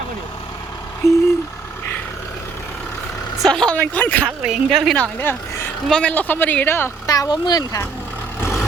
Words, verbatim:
สอนเราเป็นคนขับเองเด้อพี่น้องเด้อว่าเป็นรถขับดีเด้อตาว่ามื่นค่ะ